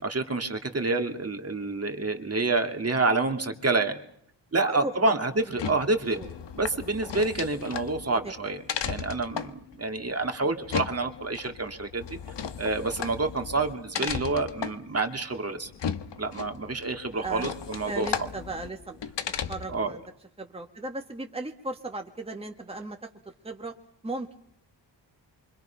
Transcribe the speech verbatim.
أو شركة من الشركات اللي هي ال ال ال اللي هي ليها علامة مسجّلة يعني. لأ طبعًا هتفرق آه هتفرق، بس بالنسبة لي كان هيبقى الموضوع صعب شوية، يعني أنا م يعني أنا حاولت بصراحة إن أنا أدخل أي شركة من الشركات دي، آآ بس الموضوع كان صعب بالنسبة لي اللي هو م ما عنديش خبرة لسه، لأ ما ما فيش أي خبرة خالص آه، والموضوع صعب. لسه بقى لسه بتتخرّج وما آه. عندكش خبرة وكده، بس بيبقى ليك فرصة بعد كده إن أنت بقى أمّا تاخد الخبرة ممكن.